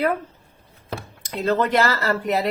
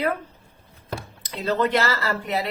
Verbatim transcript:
y luego ya ampliaré